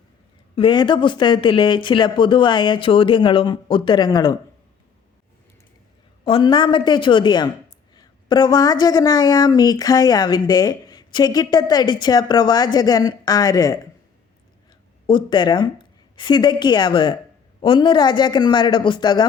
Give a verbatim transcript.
വേദപുസ്തകത്തിലെ ചില പൊതുവായ ചോദ്യങ്ങളും ഉത്തരങ്ങളും. ഒന്നാമത്തെ ചോദ്യം, പ്രവാചകനായ മീഖായാവിൻ്റെ ചെകിട്ടത്തടിച്ച പ്രവാചകൻ ആര്? ഉത്തരം സിദക്കിയാവ്. ഒന്ന് രാജാക്കന്മാരുടെ പുസ്തകം